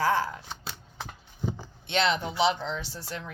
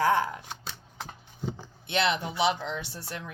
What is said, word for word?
bad. Yeah, The Lovers is in